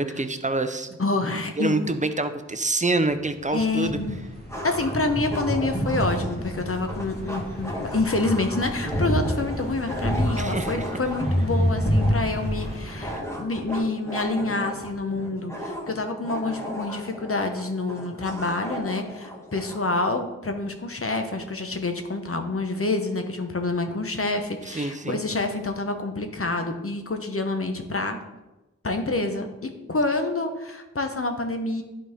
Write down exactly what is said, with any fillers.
que a gente tava oh, vendo muito bem o que tava acontecendo, aquele caos é... todo. Assim, pra mim a pandemia foi ótima, porque eu tava com... Infelizmente, né? Pros outros foi muito ruim, mas pra mim ela foi, foi muito boa, assim, pra eu me, me, me, me alinhar, assim, no mundo. Porque eu tava com algumas, algumas dificuldades no, no trabalho, né? Pessoal, problemas com o chefe, acho que eu já cheguei a te contar algumas vezes, né? Que eu tinha um problema com o chefe. Sim, sim. Com esse chefe, então, tava complicado. E cotidianamente pra, pra empresa. E quando passar uma pandemia...